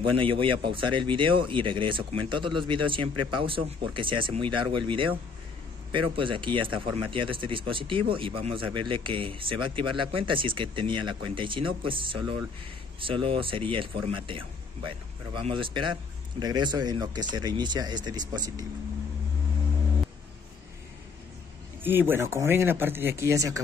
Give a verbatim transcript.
Bueno, yo voy a pausar el video y regreso. Como en todos los videos siempre pauso porque se hace muy largo el video. Pero pues aquí ya está formateado este dispositivo y vamos a verle que se va a activar la cuenta si es que tenía la cuenta. Y si no, pues solo, solo sería el formateo. Bueno, pero vamos a esperar. Regreso en lo que se reinicia este dispositivo. Y bueno, como ven en la parte de aquí ya se acabó.